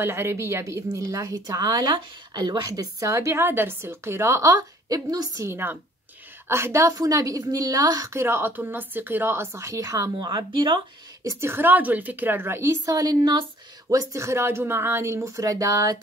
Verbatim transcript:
العربية بإذن الله تعالى. الوحدة السابعة درس القراءة ابن سينا. أهدافنا بإذن الله: قراءة النص قراءة صحيحة معبرة، استخراج الفكرة الرئيسة للنص، واستخراج معاني المفردات